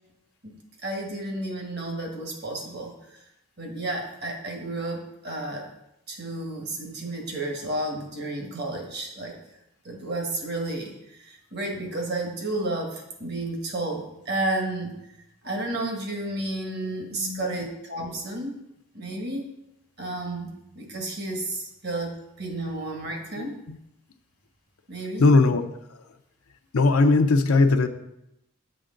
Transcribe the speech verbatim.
I didn't even know that was possible. But yeah, I, I grew up uh, two centimeters long during college. Like, that was really great because I do love being tall. And I don't know if you mean Scotty Thompson, maybe, um, because he is Filipino American, No, no, maybe. no. No, I meant this guy that